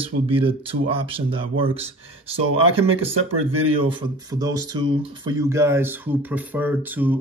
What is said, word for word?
this will be the two option that works. So I can make a separate video for, for those two, for you guys who prefer to